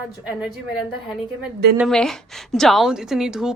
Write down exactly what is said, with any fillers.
आज एनर्जी मेरे अंदर है नहीं कि मैं दिन में जाऊँ, इतनी धूप